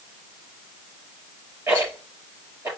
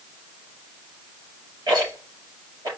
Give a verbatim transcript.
(no speech)